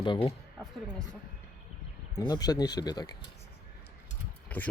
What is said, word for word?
B M W? A w którym miejscu? No na przedniej szybie, tak.